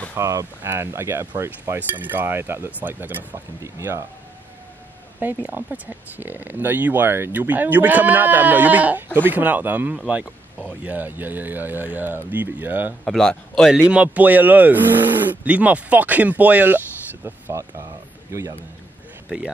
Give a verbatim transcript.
the pub and I get approached by some guy that looks like they're gonna fucking beat me up. Baby, I'll protect you. No, you won't. You'll be I you'll will. be coming at them. No, you'll be you'll be coming at them like, oh yeah, yeah, yeah, yeah, yeah, yeah. Leave it, yeah. I'll be like, oi, leave my boy alone. Leave my fucking boy alone. Shut the fuck up. You're yelling. But yeah,